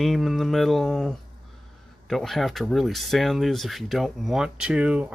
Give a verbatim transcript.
in the middle. Don't have to really sand these if you don't want to.